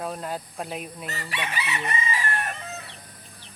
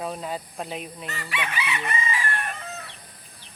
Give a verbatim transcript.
Araw na at palayo na yung bagyo.